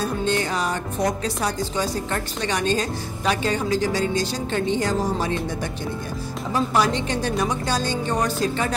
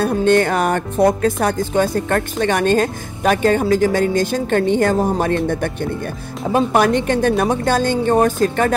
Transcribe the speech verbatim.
हमने फोक के साथ इसको ऐसे कट्स लगाने हैं ताकि हमने जो मैरिनेशन करनी है वो हमारी अंदर तक चली जाए। अब हम पानी के अंदर नमक डालेंगे और सिरका